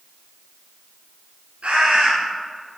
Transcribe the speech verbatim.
(no speech)